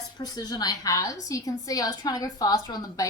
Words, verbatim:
precision I have. So you can see I was trying to go faster on the base